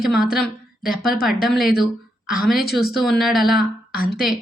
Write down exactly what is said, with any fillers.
మాత్రం రెప్పలు పడ్డం లేదు. ఆమెని చూస్తూ ఉన్నాడు అలా. అంతే.